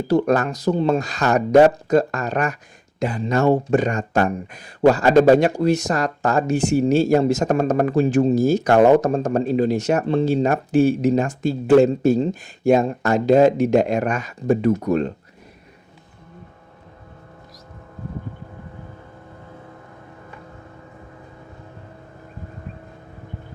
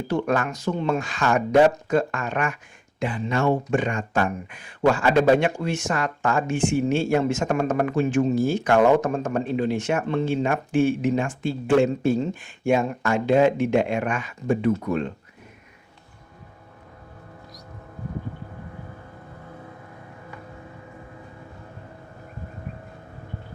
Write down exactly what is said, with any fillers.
itu langsung menghadap ke arah Danau Beratan. Wah, ada banyak wisata di sini yang bisa teman-teman kunjungi kalau teman-teman Indonesia menginap di Dinasti Glamping yang ada di daerah Bedugul.